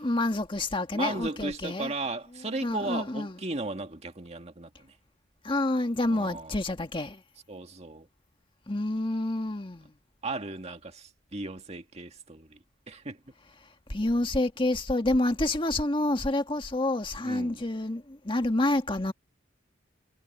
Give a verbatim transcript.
満足したわけね。満足したから、それ以降は大きいのはなんか逆にやんなくなったね。うん、じゃあもう注射だけ。そうそう。うーん。あるなんか美容整形ストーリー。美容整形ストーリー。でも私はそのそれこそさんじゅうなる前かな。